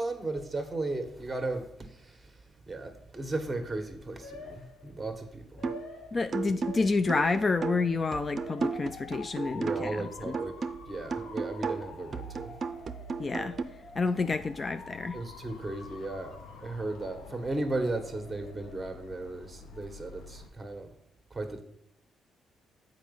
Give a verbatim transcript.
fun, but it's definitely, you gotta, yeah, it's definitely a crazy place to be. Lots of people. The, did did you drive, or were you all like public transportation and we cabs? All, like, public, yeah, we, we didn't have a rental. Yeah, I don't think I could drive there. It was too crazy. Yeah, I heard that from anybody that says they've been driving there. They said it's kind of quite the